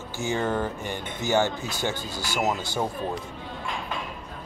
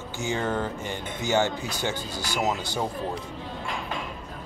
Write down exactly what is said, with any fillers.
gear and V I P sections and so on and so forth.